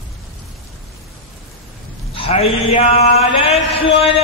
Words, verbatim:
حي على الصلاة.